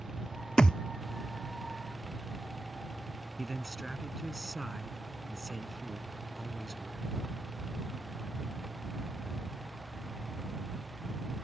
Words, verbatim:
He then strapped it to his side and said he would always wear it.